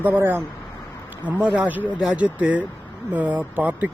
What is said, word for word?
എന്താ പറയുക, നമ്മുടെ രാജ്യ രാജ്യത്തെ പാർട്ടി